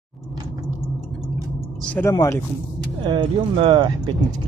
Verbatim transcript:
السلام عليكم. اليوم حبيت نتكلم